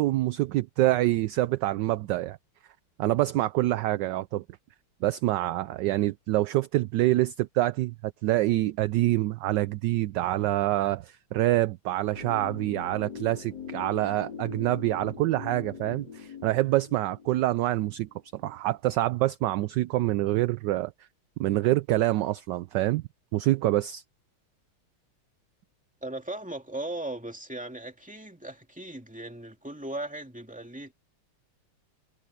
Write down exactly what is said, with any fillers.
الموسيقي بتاعي ثابت على المبدأ يعني. انا بسمع كل حاجة يعتبر. بسمع يعني لو شفت البلاي ليست بتاعتي هتلاقي قديم على جديد على راب على شعبي على كلاسيك على اجنبي على كل حاجة، فاهم؟ انا بحب اسمع كل انواع الموسيقى بصراحة، حتى ساعات بسمع موسيقى من غير من غير كلام اصلا، فاهم؟ موسيقى بس. انا فاهمك اه، بس يعني اكيد اكيد لان كل واحد بيبقى ليه